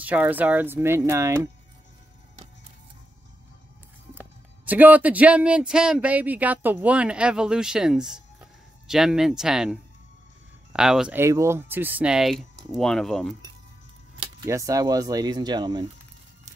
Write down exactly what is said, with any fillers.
Charizard's mint nine. To go with the Gem Mint ten, baby. Got the one Evolutions Gem Mint ten. I was able to snag one of them. Yes, I was, ladies and gentlemen.